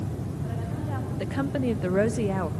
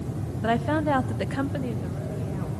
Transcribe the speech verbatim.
But I found out that the company of the Rosy Owl